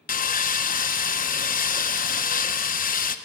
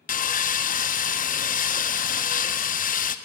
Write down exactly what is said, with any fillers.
(no speech)